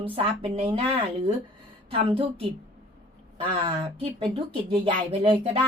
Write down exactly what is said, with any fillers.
ทรัพย์เป็นในหน้าหรือทำธุรกิจอ่าที่เป็นธุรกิจใหญ่ๆไปเลยก็ได้